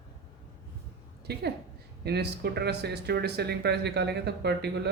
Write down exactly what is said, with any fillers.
ठीक है। इन स्कूटर का एस्टिमेटेड सेलिंग प्राइस निकालेंगे तो पर्टिकुलर